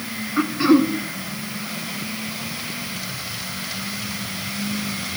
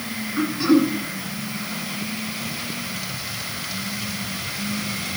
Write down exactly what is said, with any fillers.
(no speech)